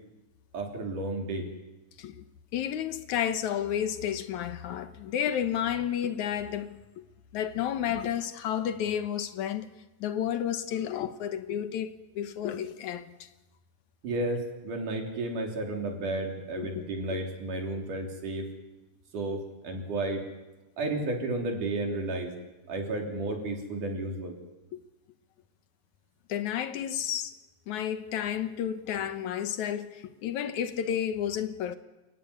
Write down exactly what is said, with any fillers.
after a long day. Evening skies always touch my heart. They remind me that the, that no matters how the day was went, the world was still offered beauty before it ended. Yes, when night came, I sat on the bed uh, with dim lights. My room felt safe, soft, and quiet. I reflected on the day and realized I felt more peaceful than usual. The night is my time to thank myself, even if the day wasn't perfect.